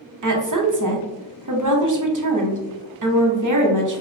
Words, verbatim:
At sunset, her brothers returned and were very much